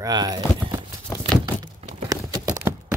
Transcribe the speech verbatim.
Right.